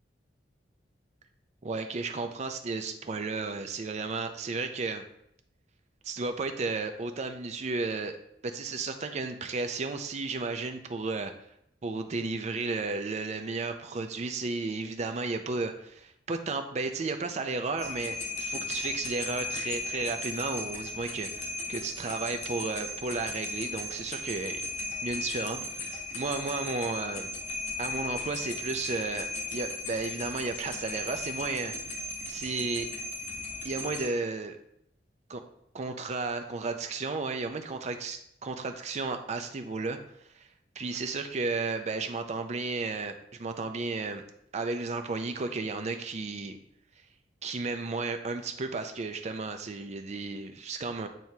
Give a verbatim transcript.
Ouais, que je comprends ce, ce point-là. euh, C'est vraiment, c'est vrai que tu dois pas être euh, autant minutieux. Euh, ben, tu sais, c'est certain qu'il y a une pression aussi, j'imagine, pour, euh, pour délivrer le, le, le meilleur produit. C'est évidemment, il n'y a pas, pas de temps. Ben, tu sais, il y a place à l'erreur, mais il faut que tu fixes l'erreur très, très rapidement, ou du moins que, que tu travailles pour, euh, pour la régler. Donc, c'est sûr qu'il y a une différence. Moi, moi, mon, euh, à mon emploi, c'est plus, euh, il y a, ben, évidemment, il y a place à l'erreur. C'est moins, euh, c'est, il y a moins de con- contra, contradictions, ouais, il y a moins de contradic- contradictions à ce niveau-là. Puis c'est sûr que ben, je m'entends bien, euh, je m'entends bien euh, avec les employés, quoi qu'il y en a qui, qui m'aiment moins un petit peu parce que justement, c'est, il y a des, c'est comme